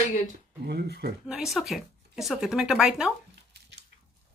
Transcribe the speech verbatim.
Very good. No, it's okay. It's okay. তুমি একটা byte নাও।